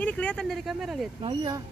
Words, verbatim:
Ini kelihatan dari kamera, lihat. Nah iya.